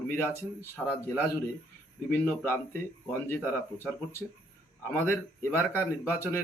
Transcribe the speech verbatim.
কর্মীরা আছেন সারা জেলা জুড়ে বিভিন্ন প্রান্তে গঞ্জে তারা প্রচার করছে। আমাদের এবারকার নির্বাচনের